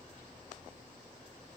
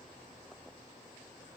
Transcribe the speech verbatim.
(no speech)